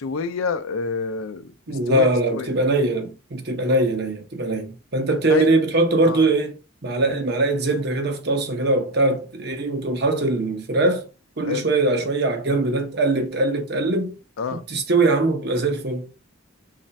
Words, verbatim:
مستويه آه، مستويه لا لا، مستويه. بتبقى نية، بتبقى نية نية، بتبقى نية. فانت بتعمل ايه؟ بتحط برضو اه. ايه، معلقة معلقة زبدة كده في طاسة كده وبتاع ايه، وتقوم حاطط الفراخ كل حلو. شوية على شوية على الجنب ده، تقلب تقلب تقلب، اه. وبتستوي يا عم وبتبقى زي الفل.